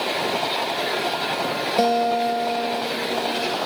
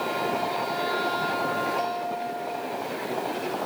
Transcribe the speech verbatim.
(no speech)